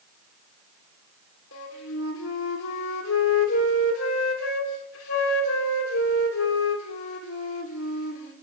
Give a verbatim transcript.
(no speech)